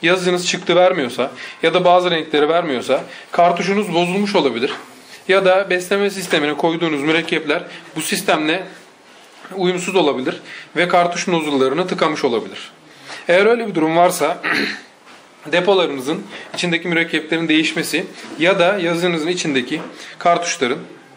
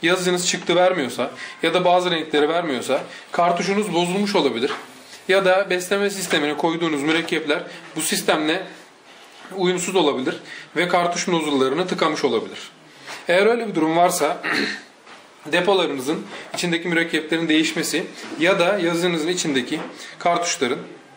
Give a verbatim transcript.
yazıcınız çıktı vermiyorsa ya da bazı renkleri vermiyorsa kartuşunuz bozulmuş olabilir. Ya da besleme sistemine koyduğunuz mürekkepler bu sistemle uyumsuz olabilir ve kartuş nozullarını tıkamış olabilir. Eğer öyle bir durum varsa depolarınızın içindeki mürekkeplerin değişmesi ya da yazıcınızın içindeki kartuşların